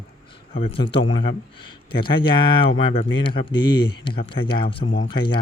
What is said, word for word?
เอาแบบตรงๆนะครับแต่ถ้ายาวมาแบบนี้นะครับดีนะครับถ้ายาวสมองใครยาว